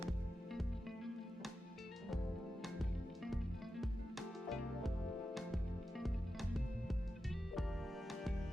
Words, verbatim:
(no speech)